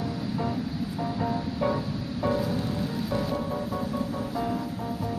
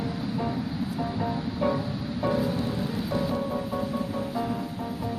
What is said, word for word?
(no speech)